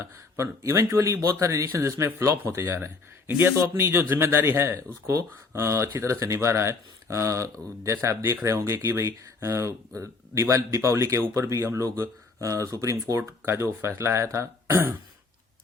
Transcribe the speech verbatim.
पर इवेंचुअली बहुत सारे नेशन इसमें फ्लॉप होते जा रहे हैं। इंडिया तो अपनी जो जिम्मेदारी है उसको अच्छी तरह से निभा रहा है। जैसे आप देख रहे होंगे कि भाई दीपावली के ऊपर भी हम लोग सुप्रीम कोर्ट का जो फैसला आया था